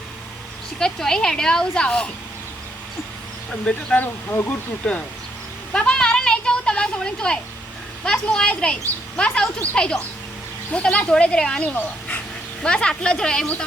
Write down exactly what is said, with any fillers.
શિકર ચોઈ હેડે આવું જાઓ પણ બેટા તારું હગું તૂટે બાપા મારે નહીં જવું તમારા જોડે ચોય બસ હું આ જ રહીશ બસ આવું ચૂપ થઈ જાઓ હું તમારા જોડે જ રહેવાની હોવ બસ આટલા જ રહે હું